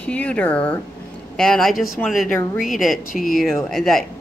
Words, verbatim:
computer, and I just wanted to read it to you, and that